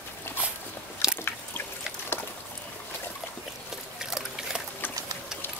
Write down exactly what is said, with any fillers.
(no speech)